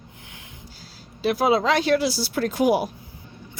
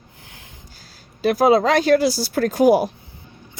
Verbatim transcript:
The photo right here, this is pretty cool.